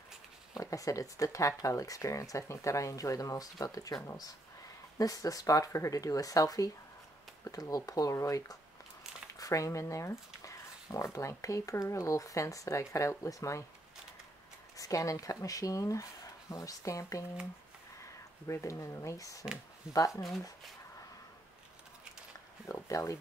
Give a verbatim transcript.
like I said, it's the tactile experience I think that I enjoy the most about the journals. This is a spot for her to do a selfie with a little Polaroid frame in there. More blank paper, a little fence that I cut out with my scan and cut machine. More stamping, ribbon and lace and buttons. Little belly